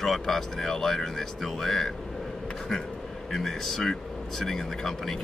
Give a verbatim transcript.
Drive past an hour later and they're still there in their suit, sitting in the company